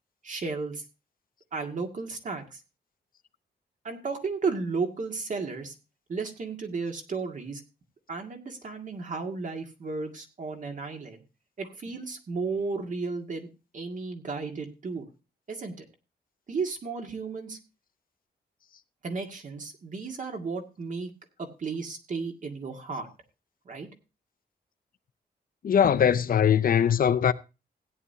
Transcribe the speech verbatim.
shells, and local snacks. And talking to local sellers, listening to their stories, and understanding how life works on an island, it feels more real than any guided tour, isn't it? These small humans connections, these are what make a place stay in your heart, right? Yeah, that's right. And sometimes